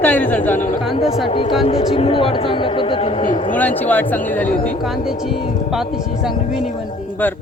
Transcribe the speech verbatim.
काय रिझल्ट जाणवला? कांद्यासाठी कांद्याची मूळ वाढ चांगल्या पद्धतीने, मुळांची वाढ चांगली झाली होती, कांद्याची पातीची चांगली वेणी बनली. बरं,